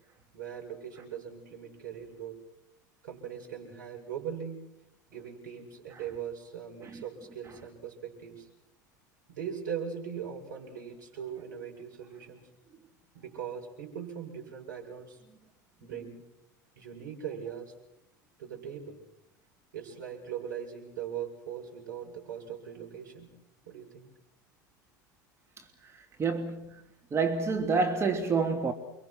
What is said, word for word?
where location doesn't limit career growth. Companies can hire globally, giving teams a diverse uh, mix of skills and perspectives. This diversity often leads to innovative solutions because people from different backgrounds bring unique ideas to the table. It's like globalizing the workforce without the cost of relocation. What do you think? Yep, like so that's a strong point.